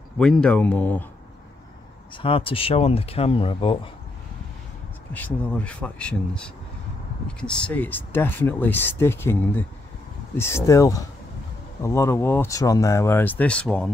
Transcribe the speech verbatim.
window more. It's hard to show on the camera, but especially with all the reflections, you can see it's definitely sticking. There's still a lot of water on there, whereas this one